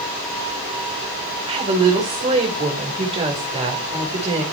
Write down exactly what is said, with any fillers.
I have a little slave woman who does that all the day.